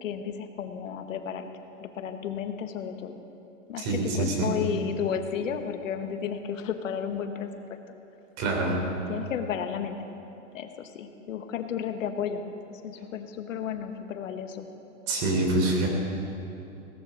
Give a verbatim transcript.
que empieces como a prepararte, preparar tu mente sobre todo, más que Sí, tu sí, cuerpo sí. y tu bolsillo, porque obviamente tienes que preparar un buen presupuesto. Claro. Tienes que preparar la mente, eso sí, y buscar tu red de apoyo. Eso es súper, súper bueno, súper valioso. Sí, pues fíjate.